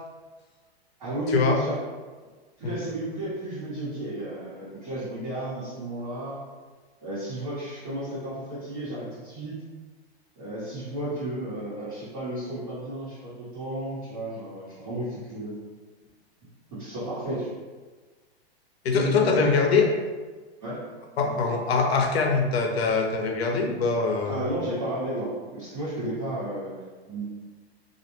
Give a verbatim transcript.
Tu vois? Plus la série me plaît, plus je me dis, OK, heu, donc là, je regarde à ce moment-là. Heu, si je vois que je commence à être un peu fatigué, j'arrête tout de suite. Heu, si je vois que, heu, bah, je sais pas, le son est pas bien, je suis pas content, tu vois? Genre, genre vraiment, il faut que faut que ce soit parfait, tu vois? Et toi toi, tu avais regardé? Ouais. Pa pardon, Ar Arcane, tu as tu as tu avais regardé ou pas, heu? Heu, non, j'ai pas regardé, non. Parce que moi, je connais pas, heu, mmh